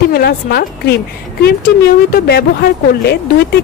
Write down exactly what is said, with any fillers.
ভর্তি melasma cream. ক্রিমটি নিয়মিত ব্যবহার করলে দুই থেকে